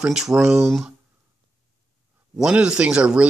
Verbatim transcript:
conference room. One of the things I really